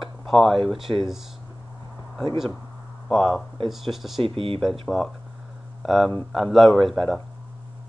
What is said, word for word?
Pi, which is, I think it's a, well, it's just a C P U benchmark, um, and lower is better.